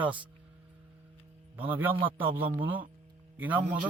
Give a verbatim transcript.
Bana bir anlattı ablam bunu. İnanmadım.